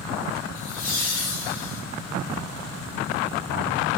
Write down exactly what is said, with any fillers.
(no speech)